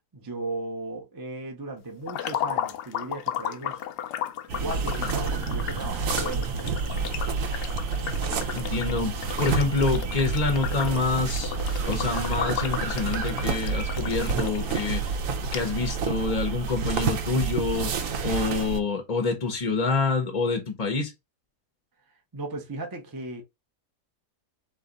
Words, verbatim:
Yo eh, durante muchos años, que yo diría que por ahí unos cuatro años, entiendo. Por ejemplo, ¿qué es la nota más, o sea, más impresionante que has cubierto, que, que has visto de algún compañero tuyo, o, o de tu ciudad, o de tu país? No, pues fíjate que